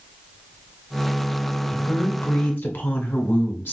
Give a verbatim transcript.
The bird breathed upon her wounds.